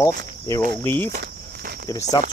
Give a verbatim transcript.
off, it will leave. If it stops